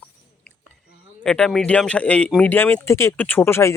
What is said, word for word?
এটা মিডিয়াম, এই মিডিয়ামের থেকে একটু ছোটো সাইজের।